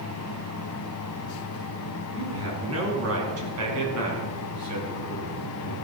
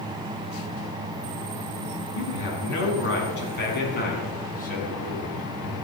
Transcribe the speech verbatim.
"You have no right to beg at night," said the Queen.